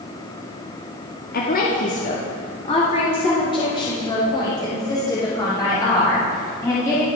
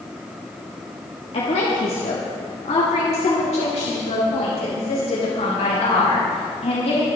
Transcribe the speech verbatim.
At length he spoke, offering some objection to a point insisted upon by R., and getting